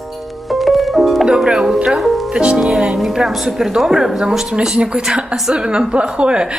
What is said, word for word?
Доброе утро. Точнее, не прям супер доброе, потому что у меня сегодня какое-то особенно плохое